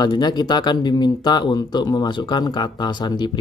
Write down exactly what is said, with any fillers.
Selanjutnya kita akan diminta untuk memasukkan kata sandi